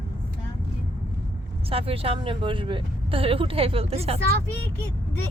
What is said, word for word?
সাফির সামনে বসবে, তারে উঠাই ফেলতে চাচ্ছে।